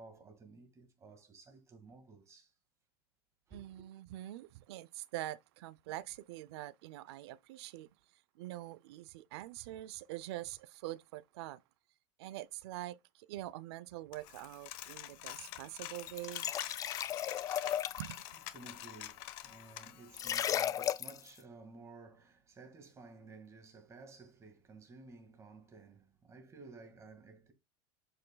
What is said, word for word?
of alternative or societal models. hmm It's that complexity that, you know, I appreciate. No easy answers, just food for thought. And it's like, you know, a mental workout in the best possible way. Absolutely. And it's, uh, it's much uh, more satisfying than just uh, passively consuming content. I feel like I'm active.